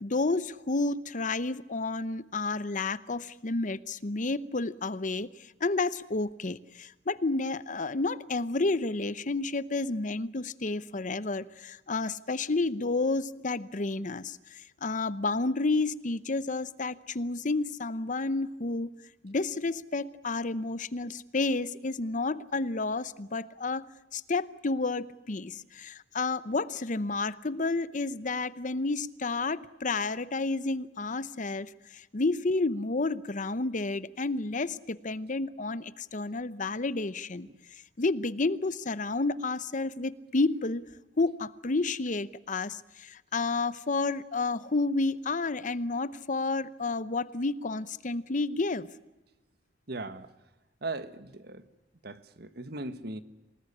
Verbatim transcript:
Those who thrive on our lack of limits may pull away, and that's okay. But ne- uh, not every relationship is meant to stay forever, uh, especially those that drain us. Uh, boundaries teaches us that choosing someone who disrespect our emotional space is not a loss but a step toward peace. Uh, what's remarkable is that when we start prioritizing ourselves, we feel more grounded and less dependent on external validation. We begin to surround ourselves with people who appreciate us uh, for uh, who we are and not for uh, what we constantly give. Yeah, uh, th- uh, that's it makes me.